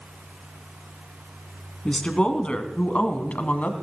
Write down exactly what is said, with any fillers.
Mister Boulder, who owned, among other